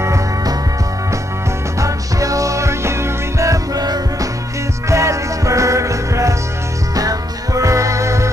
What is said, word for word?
I'm sure you remember his Gettysburg address and the words.